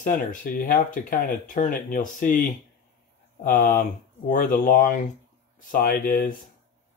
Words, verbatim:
center, so you have to kind of turn it and you'll see um, where the long side is.